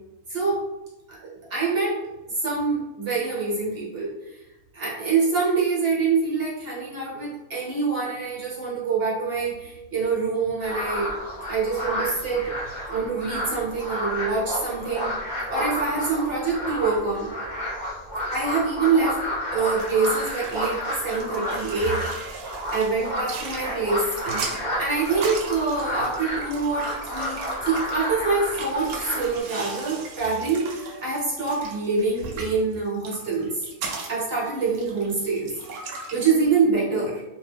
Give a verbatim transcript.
So I met some very amazing people. And in some days I didn't feel like hanging out with anyone, and I just want to go back to my, you know, room, and I I just want to sit, I want to read something, I want to watch something, or if I have some project to work on. I have even left uh, places like eight, seven thirty, eight. I went back to my place, and I think uh, after two or three, so after my fourth solo travel traveling, I have stopped living in uh, hostels. I've started living in homestays, which is even better.